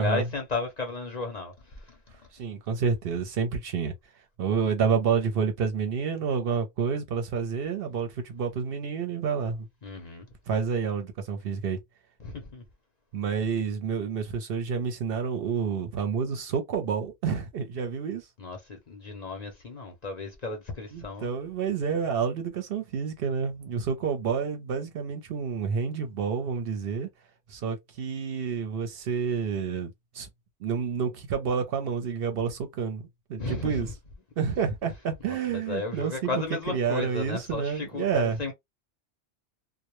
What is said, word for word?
Aham. e sentava e ficava lendo jornal. Sim, com certeza, sempre tinha. Ou eu dava bola de vôlei pras meninas, ou alguma coisa pra elas fazer, a bola de futebol pros meninos e vai lá. Uhum. Faz aí a aula de educação física aí. Mas meu- meus professores já me ensinaram o famoso socobol. Já viu isso? Nossa, de nome assim não. Talvez pela descrição. Então, mas é a aula de educação física, né? E o socobol é basicamente um handball, vamos dizer, só que você s- não, não quica a bola com a mão, você quica a bola socando. É tipo isso. Nossa, mas aí o Não jogo é sei quase por a que mesma criaram coisa, né? isso, Só né? dificulta É, sem.